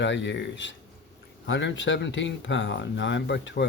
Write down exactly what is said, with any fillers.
I use. one hundred seventeen pound, nine by twelve.